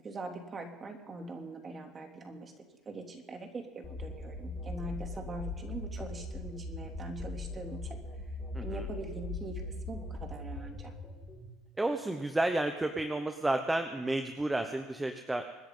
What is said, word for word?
Güzel bir park var. Orada onunla beraber bir on beş dakika geçirip eve geri dönüyorum. Genellikle sabah rutinim bu, çalıştığım için ve evden çalıştığım için. Hı Hani hı. yapabildiğim keyif kısmı bu kadar anca. E, olsun güzel yani köpeğin olması zaten mecburen seni dışarı çıkar